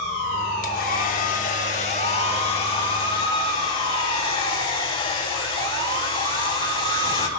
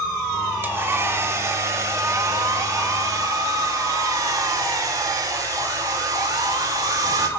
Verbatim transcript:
(no speech)